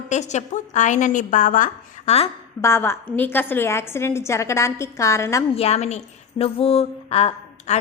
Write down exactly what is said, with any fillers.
కొట్టేసి చెప్పు. ఆయన నీ బావా? బావా, నీకు అసలు యాక్సిడెంట్ జరగడానికి కారణం యామిని. నువ్వు